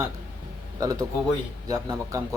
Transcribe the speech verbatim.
তাহলে তো কবই যে আপনি আমার কাম